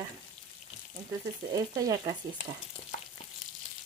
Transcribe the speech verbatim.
Entonces esta ya casi está.